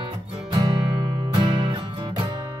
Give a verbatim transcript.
(no speech)